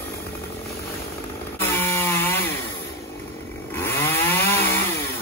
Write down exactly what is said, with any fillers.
(no speech)